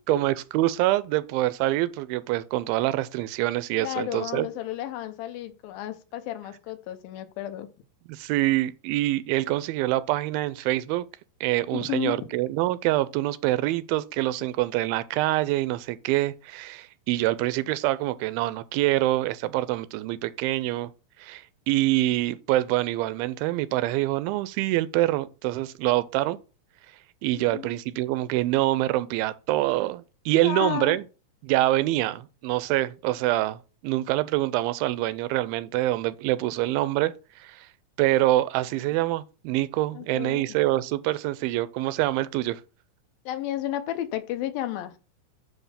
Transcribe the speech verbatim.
como excusa de poder salir porque pues con todas las restricciones y eso, Claro, a uno entonces solo le dejaban salir co- a pasear mascotas, sí me acuerdo. sí, y él consiguió la página en Facebook, eh, un señor que no, que adoptó unos perritos, que los encontré en la calle y no sé qué, y yo al principio estaba como que no, no quiero, este apartamento es muy pequeño. Y pues bueno, igualmente mi pareja dijo, no, sí, el perro. Entonces lo adoptaron y yo al principio como que no, me rompía todo. Y el Ah, nombre ya venía, no sé, o sea, nunca le preguntamos al dueño realmente de dónde le puso el nombre, pero así se llama, Nico, N I C ok. O, es súper sencillo. ¿Cómo se llama el tuyo? La mía es una perrita que se llama